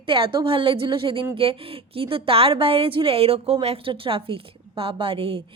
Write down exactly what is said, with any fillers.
এত ভালো লাগছিলো সেদিনকে, কিন্তু তার বাইরে ছিল এরকম একটা ট্রাফিক, বাবা রে।